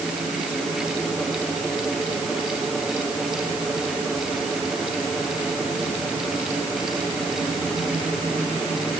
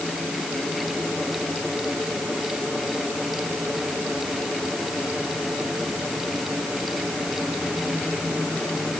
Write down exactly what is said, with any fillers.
(no speech)